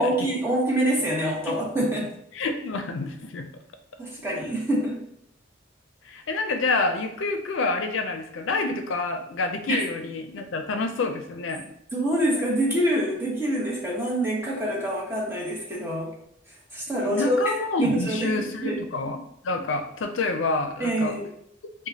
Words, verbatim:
大きい、大きめですよね、音。そうなんですよ。確かに。え、なんかじゃあ、ゆくゆくはあれじゃないですか、ライブとかができるようになったら楽しそうですよね。どうですか、できる、できるんですか？何年かかるかわかんないですけど。そしたら路上で、仲間を路上で募集するとかは、なんか、例えば、なんか、ええ